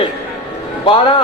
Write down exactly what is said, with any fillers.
बारह